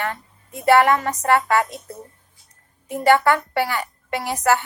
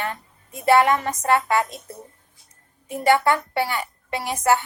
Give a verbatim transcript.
di dalam masyarakat itu tindakan pengesahan